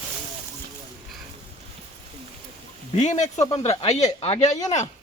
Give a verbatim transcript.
भीम एक सौ पंद्रह, आइए आगे आइए ना,